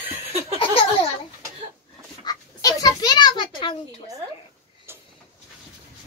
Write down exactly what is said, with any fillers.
It's a bit of a tongue twister.